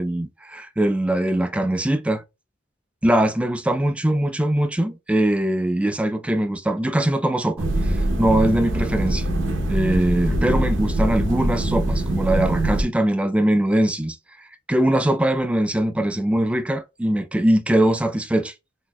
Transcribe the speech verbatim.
el- el- la, la carnecita. Las me gusta mucho, mucho, mucho, eh, y es algo que me gusta. Yo casi no tomo sopa, no es de mi preferencia, eh, pero me gustan algunas sopas, como la de arracacha y también las de menudencias, que una sopa de menudencias me parece muy rica y, me, que- y quedo satisfecho.